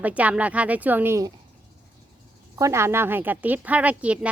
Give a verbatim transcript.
ประจำราคาในช่วงนี้คนอาบน้ำให้กระติดภารกิจนะ